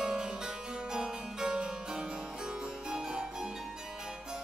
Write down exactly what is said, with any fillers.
(no speech)